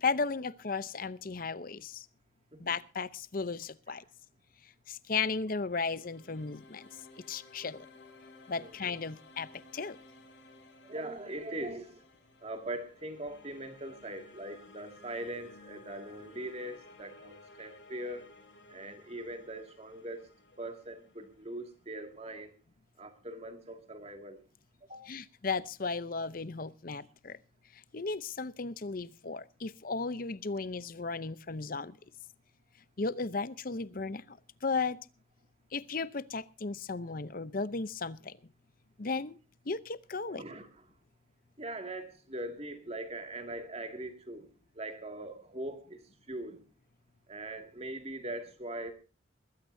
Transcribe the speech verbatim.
pedaling across empty highways, backpacks full of supplies, scanning the horizon for movements. It's chilling, but kind of epic too. Yeah, it is. Uh, but think of the mental side, like the silence, uh, the loneliness, the constant fear, and even the strongest person could lose their mind after months of survival. That's why love and hope matter. You need something to live for. If all you're doing is running from zombies, you'll eventually burn out. But if you're protecting someone or building something, then you keep going. Yeah, that's uh, deep, like, uh, and I agree too. Like, uh, hope is fuel, and maybe that's why